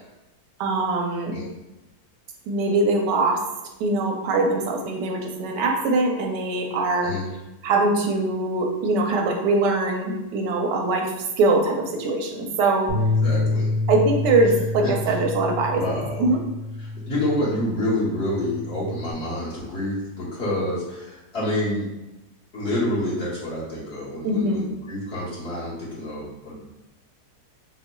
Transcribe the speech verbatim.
um, maybe they lost, you know, part of themselves. Maybe they were just in an accident and they are having to, you know, kind of like relearn, you know, a life skill type of situation. So I think there's, like I said, there's a lot of biases. Wow. Mhm. Mhm.